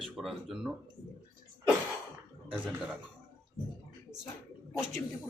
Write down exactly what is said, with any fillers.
শেষ করার জন্য এজেন্ডা রাখা। পশ্চিম ত্রিপুরা